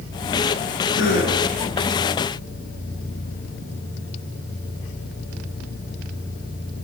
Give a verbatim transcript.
(no speech)